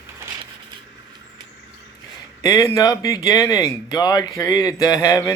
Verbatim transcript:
In the beginning, God created the heavens